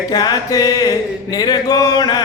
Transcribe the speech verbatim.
ક્યાંથી નિર્ગુણ